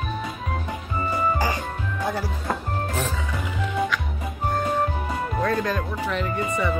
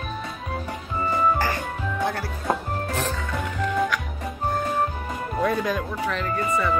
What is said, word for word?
I gotta. Wait a minute, we're trying to get settled.